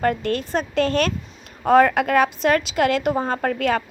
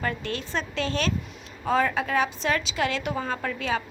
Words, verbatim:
पर देख सकते हैं। और अगर आप सर्च करें तो वहाँ पर भी आप